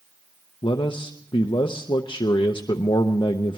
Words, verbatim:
Let us be less luxurious but more magnificent.